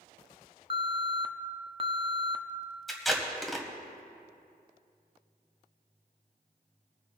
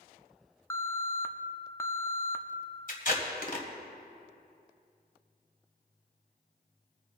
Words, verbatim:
(no speech)